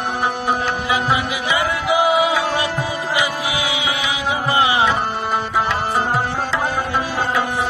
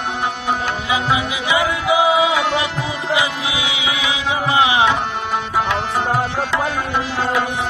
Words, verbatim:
(no speech)